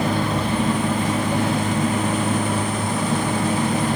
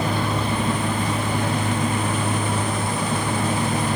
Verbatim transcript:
(no speech)